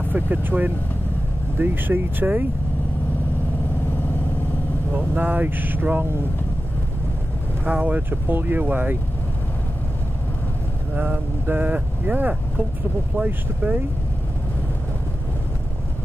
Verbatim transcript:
Africa Twin D C T. Got nice strong power to pull you away, and uh, yeah, comfortable place to be.